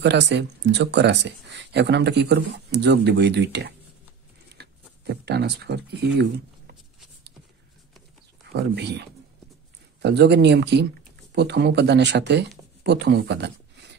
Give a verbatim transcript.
করা আছে, যোগ করা আছে। এখন আমরা কি করব, যোগ দেব এই দুইটা। Transfer you for V. তাহলে যোগের নিয়ম কি, প্রথম উপাদানের সাথে প্রথম উপাদান,